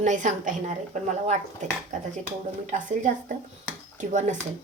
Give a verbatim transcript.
नाही सांगता येणार आहे, पण मला वाटतंय कदाचित थोडं मीठ असेल जास्त किंवा नसेल.